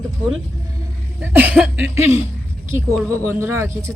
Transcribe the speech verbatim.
ফুল কি করব বন্ধুরা, কিছু